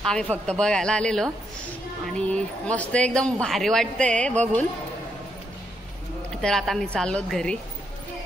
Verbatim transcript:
आम्ही फक्त बघायला आलेलो आणि मस्त एकदम भारी वाटतंय बघून. तर आता मी चाललोत घरी.